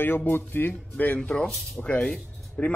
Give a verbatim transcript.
io butti dentro, ok?